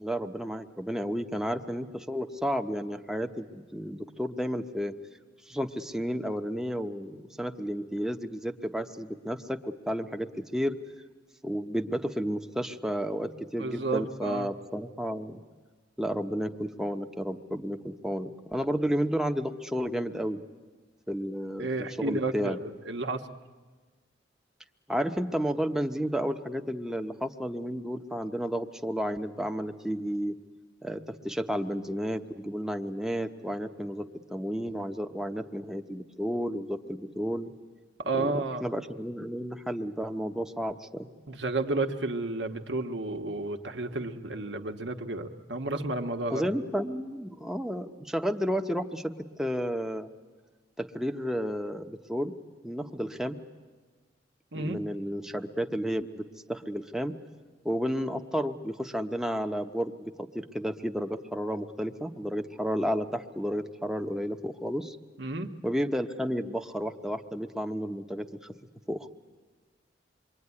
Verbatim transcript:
لا ربنا معاك، ربنا يقويك. انا عارف ان انت شغلك صعب، يعني حياة الدكتور دايما في، خصوصا في السنين الاولانية وسنة الامتياز دي بالذات، بتبقى عايز تثبت نفسك وتتعلم حاجات كتير، وبتباتوا في المستشفى اوقات كتير جدا. بالظبط اه. فبصراحة لا، ربنا يكون في عونك يا رب، ربنا يكون في عونك. انا برضو اليومين دول عندي ضغط شغل جامد قوي في ال- في ايه احكي الشغل لي بتاعي. اكتر، ايه اللي حصل؟ عارف انت موضوع البنزين بقى والحاجات اللي حاصله اليومين دول، فعندنا ضغط شغل وعينات بقى عماله تيجي، آه، تفتيشات على البنزينات، وتجيبوا لنا عينات، وعينات من وزاره التموين، وعايز- وعينات من هيئه البترول ووزاره البترول. واحنا بقى اه. شغالين عليه نحلل بقى، الموضوع صعب شويه. انت شغال دلوقتي في البترول و- وتحليلات ال- البنزينات وكده؟ أنا اول مره اسمع عن الموضوع زي ما ده. انت، اه شغال دلوقتي، رحت شركه آه، تكرير آه، بترول، بناخد الخام من امم. الشركات اللي هي بتستخرج الخام، وبنقطره يخش عندنا على برج تقطير كده، فيه درجات حرارة مختلفة، درجة الحرارة الأعلى تحت ودرجة الحرارة القليلة فوق خالص. امم. وبيبدأ الخام يتبخر واحدة واحدة، بيطلع منه المنتجات الخفيفة فوق.